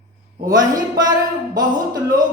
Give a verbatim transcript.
वहीं पर बहुत लोग